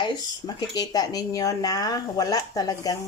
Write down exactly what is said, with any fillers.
Guys, makikita ninyo na wala talagang